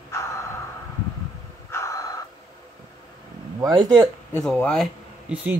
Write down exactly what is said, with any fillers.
Why is there? There's a lie. You see